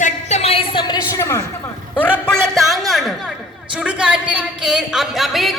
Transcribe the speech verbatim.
ശക്തമായ സംരക്ഷണമാണ്, ഉറപ്പുള്ള താങ്ങാണ്. ചുടുകാറ്റിൽ അഭയ